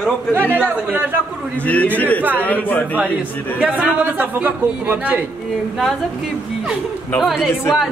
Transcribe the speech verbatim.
none ntabwo naje kurura ibintu by'ifari yasa n'uko tutavuga ku babyeyi naza twibwira none